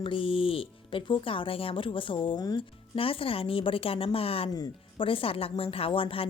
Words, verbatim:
รีเป็นผู้กล่าวรายงานวัตถุประสงค์ณสถานีบริการน้ำมันบริษัทหลักเมืองถาวรพา